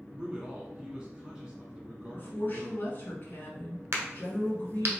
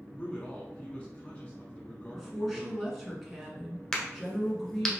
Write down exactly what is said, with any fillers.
through it all, he was conscious of the regard. Before she left her cabin, General Greene